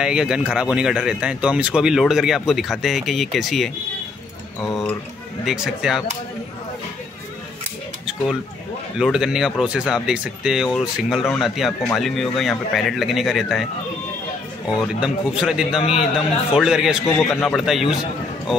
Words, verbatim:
है कि गन ख़राब होने का डर रहता है। तो हम इसको अभी लोड करके आपको दिखाते हैं कि ये कैसी है। और देख सकते हैं आप इसको लोड करने का प्रोसेस आप देख सकते हैं। और सिंगल राउंड आती है, आपको मालूम ही होगा, यहाँ पे पैलेट लगने का रहता है। और एकदम खूबसूरत एकदम ही एकदम फोल्ड करके इसको वो करना पड़ता है यूज़।